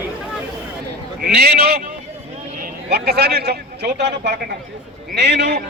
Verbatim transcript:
నేను ఒక్కసారి చెబుతాను పలకండి. నేను